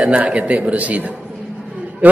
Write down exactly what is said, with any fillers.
Nak ketik bersih tak?